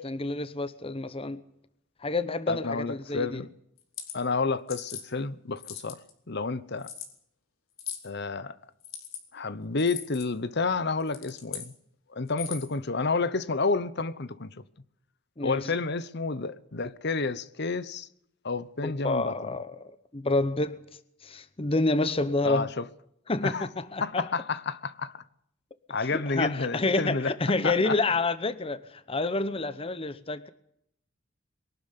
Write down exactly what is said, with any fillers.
سانجلوريس باسترد مثلا، حاجات بحب انا انا الحاجات هقول اللي لك زي دي. فيلم انا هقول لك قصة فيلم باختصار. لو انت آه، حبيت البتاع انا هقول لك اسمه ايه. انت ممكن تكون شوف انا هقول لك اسمه الاول، انت ممكن تكون شفته. هو ماشي. الفيلم اسمه The Curious Case of Benjamin Button. اوبا، براد بيت، الدنيا ماشيه اه بظهرها. شفت. عجبني جدا الفيلم ده. غريب. لا على فكره انا برضو من الافلام اللي شفتها